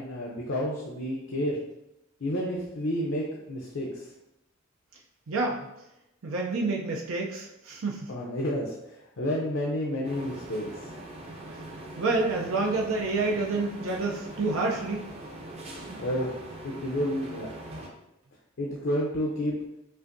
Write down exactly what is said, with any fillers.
uh, because we care, even if we make mistakes. Yeah, when we make mistakes, Uh, yes, when many, many mistakes. well, as long as the A I doesn't judge us too harshly, Well, it will, uh, it's going to keep